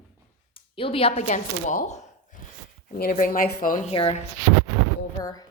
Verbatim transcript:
you'll be up against the wall. I'm gonna bring my phone here over